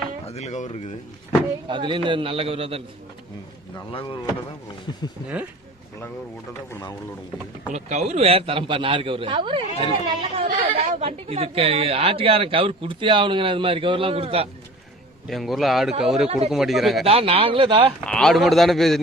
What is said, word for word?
அதுல கவர் இருக்குது. அதுலயும் நல்ல கவரா தான் இருக்கு. நல்ல கவர் போட்டா தான் போகும். நல்ல கவர் போட்டா தான் நான் உள்ள விட முடியும். உனக்கு கவர் வேற தரம்பா நார் கவர். நல்ல கவர் இதுக்கு ஆட்டுக்காரன் கவர் கொடுத்தே ஆகணுங்க. அது மாதிரி கவர்லாம் கொடுத்தா எங்க ஊர்ல ஆடு கவரே கொடுக்க மாட்டேங்கிறாங்க. நாங்களே தான் ஆடு மட்டும் தானே பேசு.